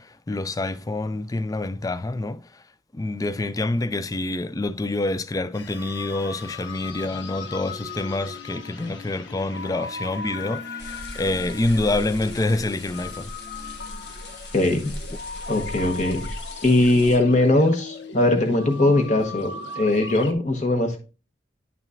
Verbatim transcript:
Los iPhone tienen la ventaja, ¿no? Definitivamente que si lo tuyo es crear contenido, social media, ¿no? Todos esos temas que, que tengan que ver con grabación, video, eh, indudablemente debes elegir un iPhone. Ok, ok, ok. Y al menos, a ver, te comento un poco mi caso. Eh, yo no uso demasiado